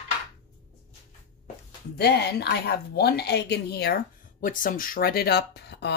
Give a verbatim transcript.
Then I have one egg in here with some shredded up